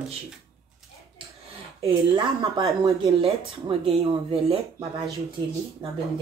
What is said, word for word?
Et là, moi, j'ai une lettre, moi, j'ai une lettre, je vais ajouter dans